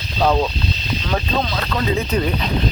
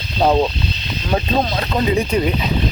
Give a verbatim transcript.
ನಾವು ಮೆಟ್ಲು ಮಾಡ್ಕೊಂಡು ಇಳಿತೀವಿ.